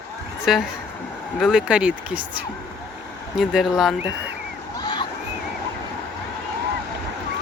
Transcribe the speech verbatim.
Це велика рідкість в Нідерландах.